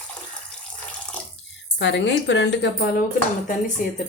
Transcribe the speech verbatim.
பாருங்கள் இப்போ ரெண்டு கப் அளவுக்கு நம்ம தண்ணி சேர்த்துட்டோம்.